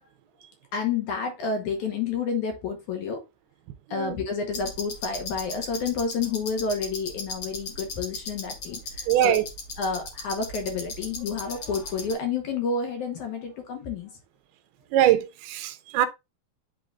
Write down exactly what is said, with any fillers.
and that uh, they can include in their portfolio, uh, because it is approved by, by a certain person who is already in a very good position in that field. So Right. uh, have a credibility, you have a portfolio, and you can go ahead and submit it to companies. Right.